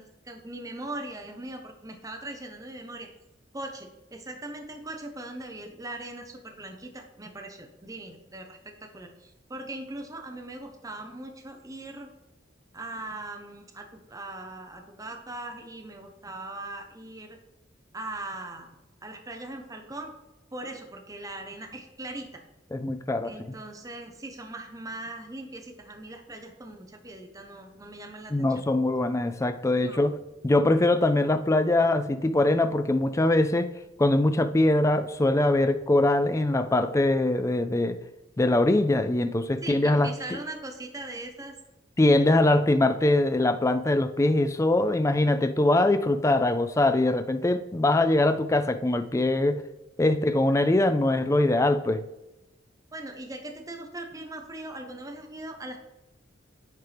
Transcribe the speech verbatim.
mi memoria, Dios mío, porque me estaba traicionando mi memoria. Coche, exactamente en Coche fue donde vi la arena súper blanquita, me pareció divino, de verdad espectacular. Porque incluso a mí me gustaba mucho ir a, a, tu, a, a Tucacas y me gustaba ir a, a las playas en Falcón, por eso, porque la arena es clarita. Es muy clara, entonces sí, sí son más, más limpiecitas. A mí las playas con mucha piedrita no, no me llaman la atención. No son muy buenas, exacto. De hecho, yo prefiero también las playas así tipo arena porque muchas veces cuando hay mucha piedra suele haber coral en la parte de, de, de- de la orilla y entonces Sí, tiendes a con las, pisar una cosita de esas, tiendes a lastimarte de la planta de los pies y eso, imagínate, tú vas a disfrutar, a gozar y de repente vas a llegar a tu casa con el pie, este, con una herida, no es lo ideal, pues. bueno, y ya que a ti te gusta el clima frío, ¿alguna vez has ido a las